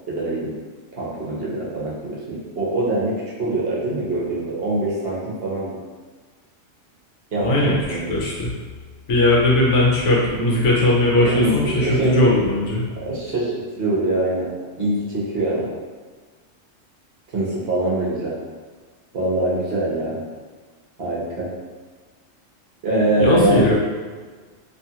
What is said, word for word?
ya da pantolon cebine falan koyuyorsun. O, o denli küçük oluyorlar değil mi gördüğünde? on beş santim falan. Yani aynen küçükler işte. Bir yerde birden çıkartıp müzik çalmaya başlasam şaşırtıcı olur bence. Şaşırtıcı oluyor aynen. İlgi çekiyor yani. Tınısı falan da güzel. Vallahi güzel ya. Harika. Ee, Yaz geliyor.